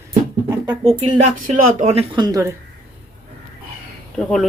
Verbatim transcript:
একটা কোকিল ডাকছিল অনেকক্ষণ ধরে, তো হলো